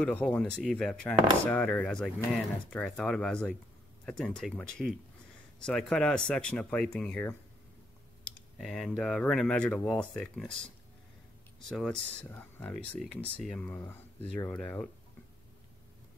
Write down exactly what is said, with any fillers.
put a hole in this E VAP trying to solder it. I was like, man, after I thought about it, I was like, that didn't take much heat. So I cut out a section of piping here, and uh, we're going to measure the wall thickness. So let's, uh, obviously you can see I'm uh, zeroed out.